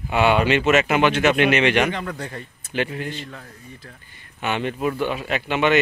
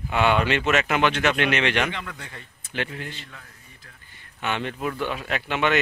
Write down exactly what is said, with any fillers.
আর মিরপুর এক নম্বর যদি আপনি নেমে যান, লেট মি ফিনিশ। মিরপুর এক নম্বরে